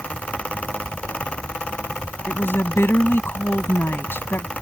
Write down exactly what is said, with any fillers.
It was a bitterly cold night that